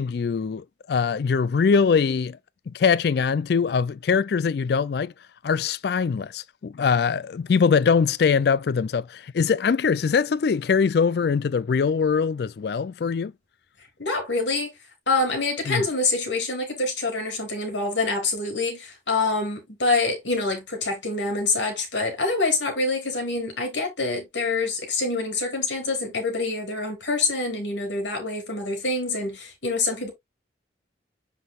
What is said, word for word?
you uh, you're really catching on to of characters that you don't like are spineless, uh, people that don't stand up for themselves. Is it, I'm curious, is that something that carries over into the real world as well for you? Not really. Um, I mean, it depends Mm. on the situation. Like if there's children or something involved, then absolutely. Um, but you know, like protecting them and such. But otherwise, not really, because I mean, I get that there's extenuating circumstances, and everybody are their own person, and you know, they're that way from other things, and you know, some people